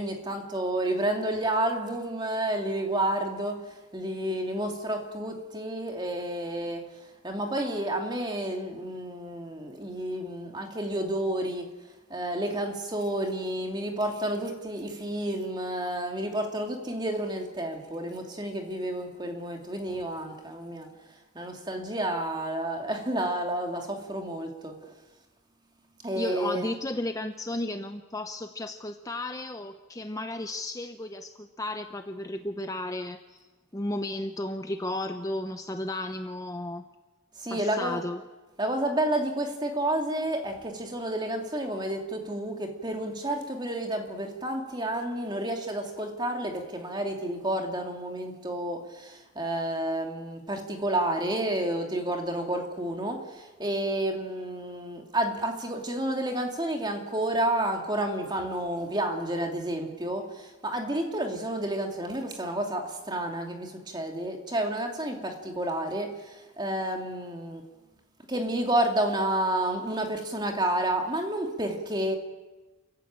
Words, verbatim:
Ogni tanto riprendo gli album, li riguardo, li, li mostro a tutti, e, ma poi a me mh, i, anche gli odori, eh, le canzoni, mi riportano tutti i film, eh, mi riportano tutti indietro nel tempo, le emozioni che vivevo in quel momento, quindi io anche, la mia, la nostalgia la, la, la, la soffro molto. Io ho E... addirittura delle canzoni che non posso più ascoltare o che magari scelgo di ascoltare proprio per recuperare un momento, un ricordo, uno stato d'animo Sì, la, co- passato. la cosa bella di queste cose è che ci sono delle canzoni, come hai detto tu, che per un certo periodo di tempo, per tanti anni, non riesci ad ascoltarle perché magari ti ricordano un momento ehm, particolare o ti ricordano qualcuno. E, mm, a- a- sic- ci sono delle canzoni che ancora, ancora mi fanno piangere, ad esempio, ma addirittura ci sono delle canzoni, a me questa è una cosa strana che mi succede, c'è una canzone in particolare ehm, che mi ricorda una, una persona cara, ma non perché